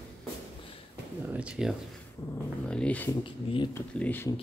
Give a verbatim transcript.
Давайте я на лесенке, где тут лесенки?